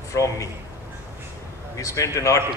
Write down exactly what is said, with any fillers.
from me. We spent an hour